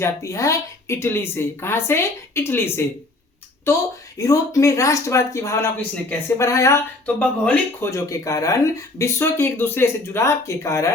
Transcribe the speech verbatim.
जाती है इटली से। कहां से? इटली से। तो यूरोप में राष्ट्रवाद की भावना को इसने कैसे बढ़ाया? तो भौगोलिक खोजों के कारण, विश्व के एक दूसरे से जुड़ाव के कारण